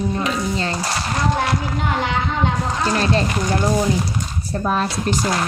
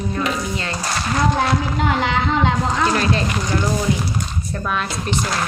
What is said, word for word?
มีน้อยมีใหญ่เฮาลาเม็ดน้อยลาเฮาลาบ่เอาจะน้อยแต่ถุงละโลนี่สบายสิไปส่ง